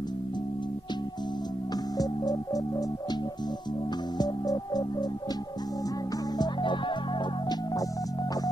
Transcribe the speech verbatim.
(no speech)